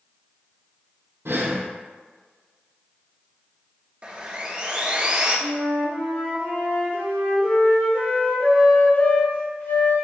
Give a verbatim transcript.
(no speech)